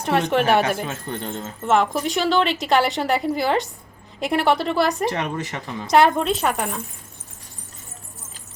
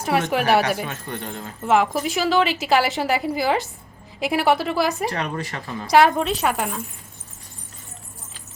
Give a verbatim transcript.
customise করে দেওয়া যাবে ওয়াও খুবই সুন্দর একটি কালেকশন দেখেন ভিউয়ার্স এখানে কতটুকু আছে চার ভরি সাত আনা চার ভরি সাত আনা